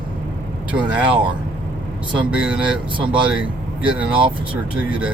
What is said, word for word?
to an hour. Some being somebody getting an officer to you to